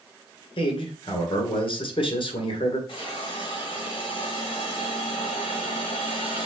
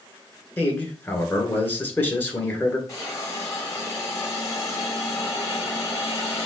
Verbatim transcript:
Page, however, was suspicious when he heard her